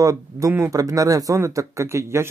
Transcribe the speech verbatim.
Думаю, про бинарные опционы, так как я